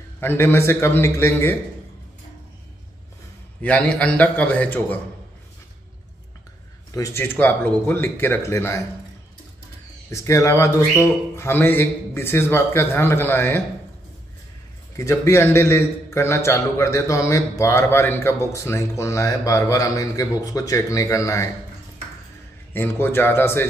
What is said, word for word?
अंडे में से कब निकलेंगे, यानी अंडा कब हैच होगा। तो इस चीज को आप लोगों को लिख के रख लेना है। इसके अलावा दोस्तों हमें एक विशेष बात का ध्यान रखना है कि जब भी अंडे ले करना चालू कर दे तो हमें बार बार इनका बॉक्स नहीं खोलना है, बार बार हमें इनके बॉक्स को चेक नहीं करना है। इनको ज़्यादा से